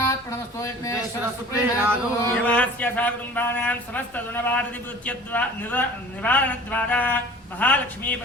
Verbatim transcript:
సమస్త గుణవారధిపృత్యద్వా నివారణద్వారా మహాలక్ష్మీ